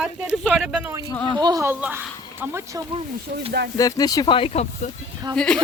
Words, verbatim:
Saatleri sonra ben oynayacağım. Oh Allah. Ama çamurmuş o yüzden. Defne şifayı kaptı. Kaptı.